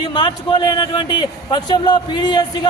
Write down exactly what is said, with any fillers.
మార్చుకోలేనటువంటి పక్షంలో పీడీఎస్సీగా